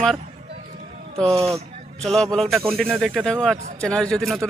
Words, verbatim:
আমার। তো চলো ব্লগটা কন্টিনিউ দেখতে থাকো, আর চ্যানেল যদি নতুন